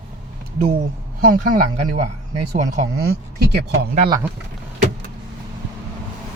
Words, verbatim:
ดูห้องข้างหลังกันดีกว่าในส่วนของที่เก็บของด้านหลัง